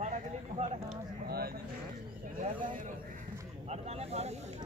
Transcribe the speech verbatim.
भाड़ा के लिए नहीं भाड़ा